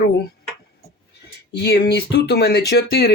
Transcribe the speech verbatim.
ємність. Тут у мене чотири